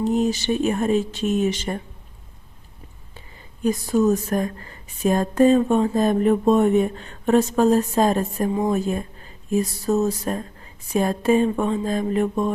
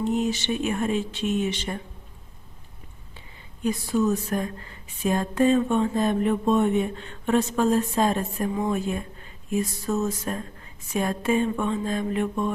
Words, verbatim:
ніше і гарячіше. Ісусе, святим вогнем любові розпали серце моє. Ісусе, святим вогнем любові